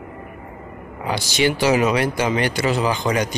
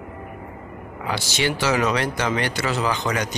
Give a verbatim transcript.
a ciento noventa metros bajo la tierra.